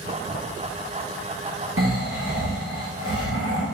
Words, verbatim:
(no speech)